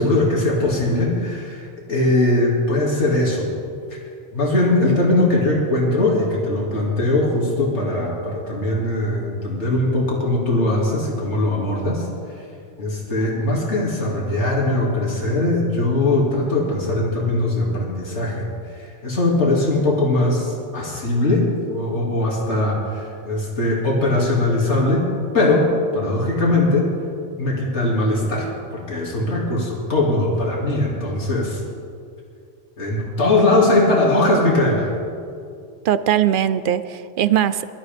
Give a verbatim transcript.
dudo que sea posible, eh, puede ser eso. Más bien, el término que yo encuentro y que te lo planteo justo para, para también eh, entender un poco cómo tú lo haces y cómo lo abordas, este, más que desarrollarme o crecer, yo trato de pensar en términos de aprendizaje. Eso me parece un poco más asible o, o hasta este, operacionalizable, pero paradójicamente me quita el malestar, porque es un recurso cómodo para mí. Entonces, en todos lados hay paradojas, Micaela. Totalmente. Es más,